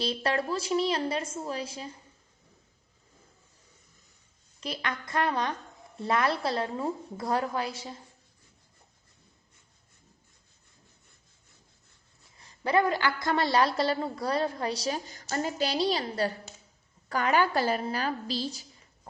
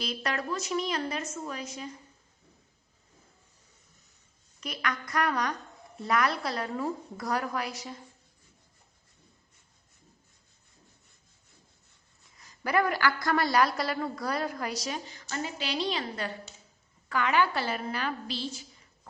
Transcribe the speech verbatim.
એ તરબૂચની અંદર શું હોય છે કે આખામાં લાલ કલરનું ઘર હોય છે, બરાબર। આખામાં લાલ કલરનું ઘર હોય છે અને તેની અંદર કાળા કલરના બીજ